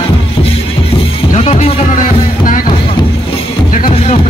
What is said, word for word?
Jatuh di